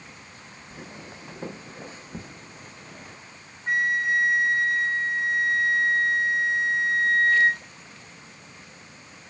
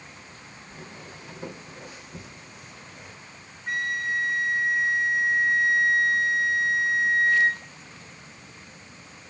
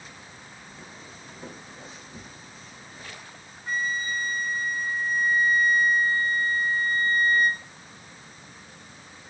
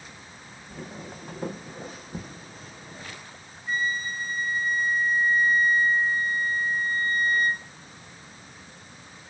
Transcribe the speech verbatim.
(no speech)